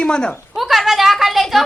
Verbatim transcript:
મને હું કરવા દવાખાને લઈ જાવ